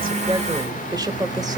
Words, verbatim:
Obrigado. Deixa eu confessar.